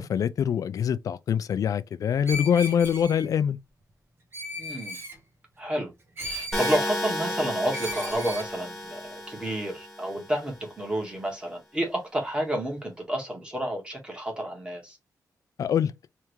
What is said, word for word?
فلاتر وأجهزة تعقيم سريعة كده لرجوع المَيَّة للوضع الآمن. إمم، حلو. طب لو حصل مثلًا عُطل كهربا مثلًا كبير أو الدعم التكنولوجي مثلًا، إيه أكتر حاجة ممكن تتأثّر بسرعة وتشكِّل خطر على الناس؟ هاقول لك.